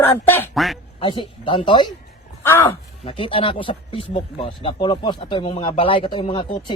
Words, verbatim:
Rante! Ay si Dantoy? Ah! Nakita na ako sa Facebook, boss. Gapulo post ato yung mga balay, kato yung mga kutsi.